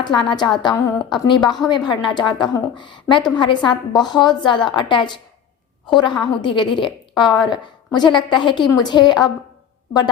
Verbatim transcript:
लाना चाहता हूँ, अपनी बाहों में भरना चाहता हूँ। मैं तुम्हारे साथ बहुत ज़्यादा अटैच हो रहा हूँ धीरे धीरे, और मुझे लगता है कि मुझे अब